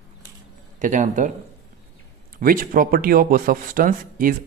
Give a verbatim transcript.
त्याच्यानंतर which property of a substance is